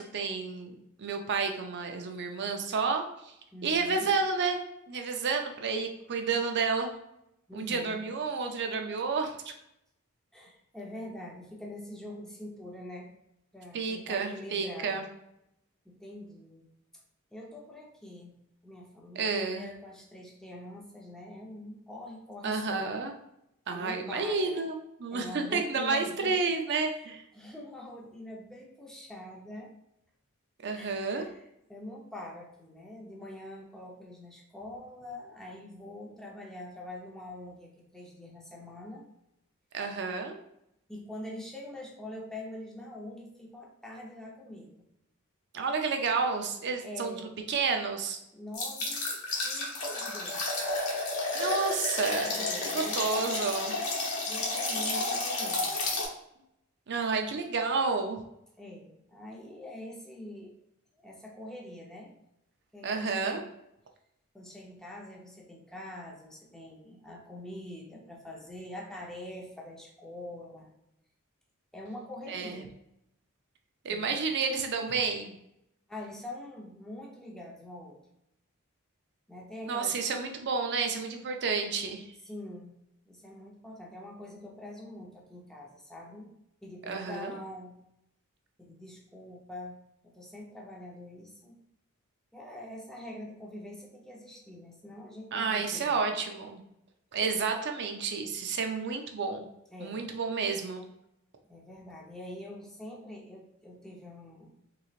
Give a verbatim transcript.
tem meu pai com mais uma irmã só, e revezando, né? Revezando pra ir cuidando dela. Um dia dorme um, outro dia dorme outro. É verdade, fica nesse jogo de cintura, né? Pra Fica, fica. Entendi. Eu tô por aqui, com minha família, É. com as três crianças, né? É um corre, corre só. Aham. Ah, Não para. imagino. É uma Ainda rotina mais bem, três, né? uma rotina bem puxada. Aham. Eu não paro aqui, né? De manhã coloco eles na escola, aí vou trabalhar. Eu trabalho numa O N G aqui três dias na semana. Aham. E quando eles chegam da escola, eu pego eles na O N G e ficam a tarde lá comigo. Olha que legal. Eles são tudo É pequenos? nove, cinco e dois. Nossa, que gostoso. Pequenininho, pequenininho. Ai, que legal. É, aí é esse, essa correria, né? Porque aí quando Aham. chega, quando chega em casa, aí você tem casa, você tem a comida para fazer, a tarefa da escola. É uma correria. É. Eu imaginei, eles se dão bem? Ah, eles são muito ligados um ao outro, né? Tem Nossa, aquelas, isso é muito bom, né? Isso é muito importante. sim, isso é muito importante. É uma coisa que eu prezo muito aqui em casa, sabe? Pedir Aham. perdão, pedir desculpa. Eu tô sempre trabalhando isso. E é- essa regra de convivência tem que existir, né? Senão a gente não Ah, vai isso é ter. ótimo. Exatamente isso. Isso é muito bom. É, Muito bom mesmo. é verdade. E aí eu sempre, eu, eu tive um,